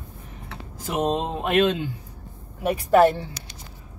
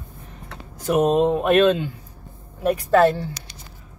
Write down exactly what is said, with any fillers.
So ayun, next time